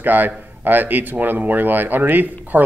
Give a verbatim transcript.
Sky uh, eight to one on the morning line. Underneath, Carl